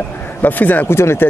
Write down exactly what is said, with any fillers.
ba fils na kuti on était